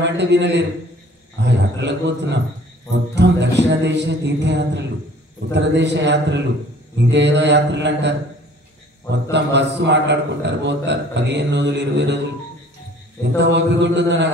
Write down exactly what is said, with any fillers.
అంటే వినలేరు. ఆ యాత్రలకు పోతున్నాం, మొత్తం దక్షిణ దేశ తీర్థయాత్రలు, ఉత్తర దేశ యాత్రలు, ఇంకేదో యాత్రలు అంటారు. మొత్తం బస్సు మాట్లాడుకుంటారు, పోతారు పదిహేను రోజులు ఇరవై రోజులు. ఎంత ఓపిక ఉంటుందో నాకు